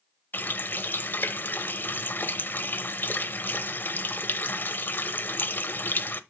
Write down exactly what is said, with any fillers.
(no speech)